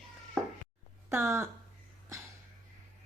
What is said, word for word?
ਤਾਂ